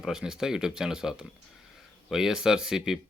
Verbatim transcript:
ప్రశ్నిస్తే YouTube channel స్వాగతం. వైఎస్ఆర్సీపీ